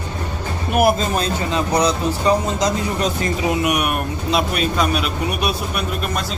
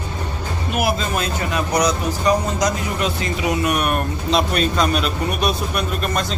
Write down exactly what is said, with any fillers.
Nu avem aici neapărat un scaun, dar nici nu vreau să intru în, înapoi în cameră cu noodles-ul, pentru că mai sunt